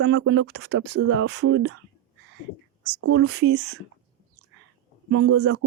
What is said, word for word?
sana kwenda kutafuta pesa za food, school fees, mango za